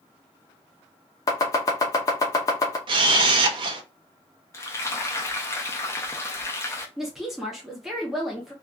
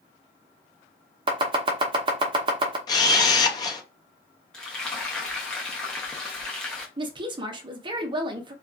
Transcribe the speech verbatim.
Miss Peasemarsh was very willing for